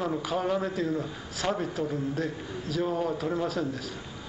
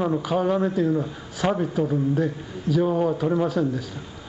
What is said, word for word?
あの川金というのは錆びとるんで情報は取れませんでした。